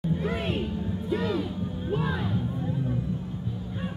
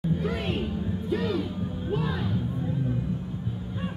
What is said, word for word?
Three, two, one.